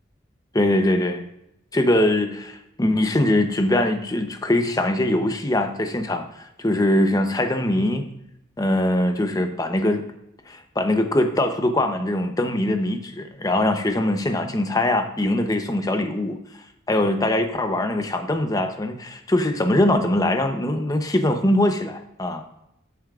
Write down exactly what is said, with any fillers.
对对对对，这个你甚至举办就就可以想一些游戏啊，在现场就是像猜灯谜，嗯、就是把那个把那个各到处都挂满这种灯谜的谜纸，然后让学生们现场竞猜啊，赢的可以送小礼物，还有大家一块儿玩那个抢凳子啊，什么的就是怎么热闹怎么来，让能能气氛烘托起来啊。